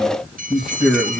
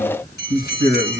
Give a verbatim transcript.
Spirit